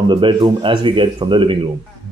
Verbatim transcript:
from the bedroom as we get from the living room.